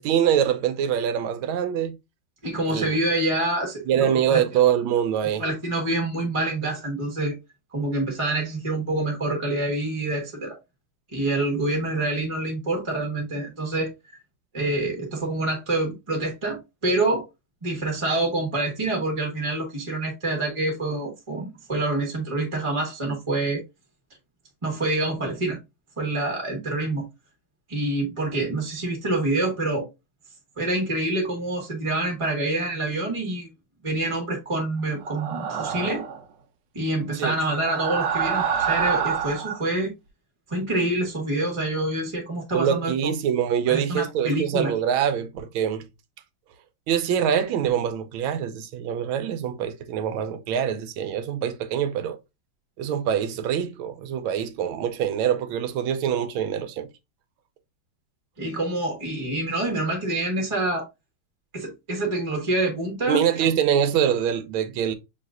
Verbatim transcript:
Palestina y de repente Israel era más grande. Y como y, se vive allá, y era amigo de todo el mundo ahí. Los palestinos viven muy mal en Gaza, entonces como que empezaban a exigir un poco mejor calidad de vida, etcétera. Y al gobierno israelí no le importa realmente. Entonces, eh, esto fue como un acto de protesta, pero disfrazado con Palestina, porque al final los que hicieron este ataque fue, fue, fue la organización terrorista Hamas, o sea, no fue, no fue digamos, Palestina, fue la, el terrorismo. Y porque, no sé si viste los videos, pero era increíble cómo se tiraban en paracaídas en el avión y venían hombres con, con fusiles y empezaban sí. a matar a todos los que vieron. O sea, era, fue, eso fue, fue increíble esos videos. O sea, yo, yo decía, ¿cómo está pasando Loquísimo. esto? Y yo es dije, esto, esto es algo grave, porque yo decía, Israel tiene bombas nucleares, decía yo. Israel es un país que tiene bombas nucleares, decía yo. Es un país pequeño, pero es un país rico, es un país con mucho dinero, porque los judíos tienen mucho dinero siempre. Y como, y, y no, y normal que tenían esa, esa, esa tecnología de punta. Imagínate, ellos tenían esto de, de, de que el,